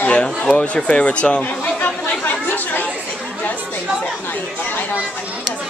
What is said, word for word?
Yeah. What was your favorite song? He does things at night. I don't.